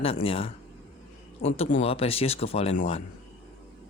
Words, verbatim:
anaknya untuk membawa Perseus ke Fallen One.